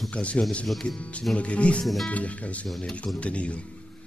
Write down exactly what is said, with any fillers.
sus canciones, sino, que, sino lo que dicen aquellas canciones, el contenido.